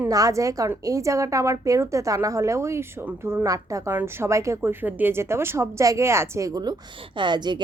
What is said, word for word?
না যায়, কারণ এই জায়গাটা আমার পেরোতে, তা না হলে ওই ধরুন আটটা, কারণ সবাইকে কৈফিয়ত দিয়ে যেতে হবে। সব জায়গায় আছে এগুলো যে